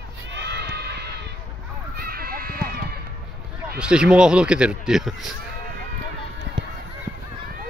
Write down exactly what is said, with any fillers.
そして紐がほどけてるっていう